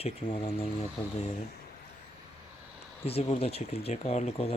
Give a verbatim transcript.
çekim alanlarının yapıldığı yere. Dizi burada çekilecek. Ağırlık olarak